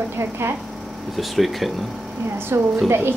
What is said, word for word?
Haircut. It's a straight cat, no? Yeah, so, so the